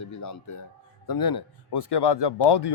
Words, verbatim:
भी जानते हैं, समझे ना। उसके बाद जब बौद्ध